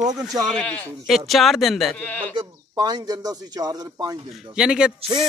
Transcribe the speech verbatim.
ਚਾਰ ਇਹ ਚਾਰ ਦਿਨ ਦਾ ਬਲਕਿ पांच दिन का चार दिन पांच दिन का यानी कि